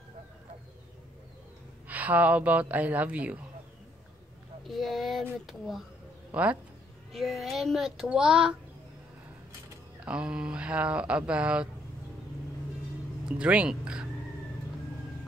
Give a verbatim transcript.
How about I love you? J'aime toi. What? J'aime toi. Um, how about drink?